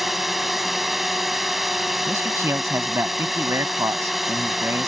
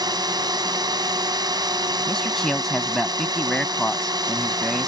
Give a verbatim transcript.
Mister Teals has about fifty rare clocks in his various